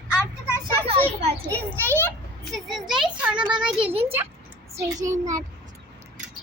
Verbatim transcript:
Arkadaşlar siz izleyin. Siz izleyin sonra bana gelince söyleyin.